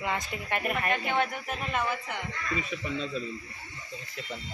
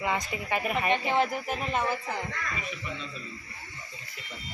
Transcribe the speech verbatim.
plastic काहीतरी आहे वाजवताना लावायचा तीनशे पन्नास झालं तीनशे पन्नास